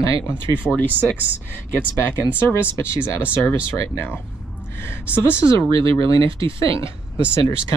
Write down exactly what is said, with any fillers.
night when three forty-six gets back in service, but she's out of service right now. So this is a really, really nifty thing. The Cinder's